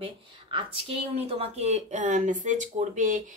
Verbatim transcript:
আজকেই উনি তোমাকে মেসেজ করবে